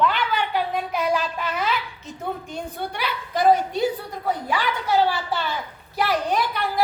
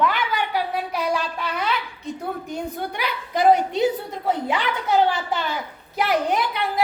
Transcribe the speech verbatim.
बार बार कंगन कहलाता है कि तुम तीन सूत्र करो, तीन सूत्र को याद करवाता है। क्या एक अंगन